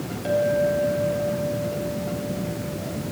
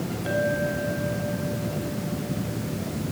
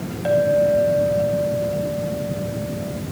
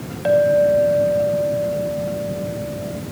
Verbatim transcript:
(no speech)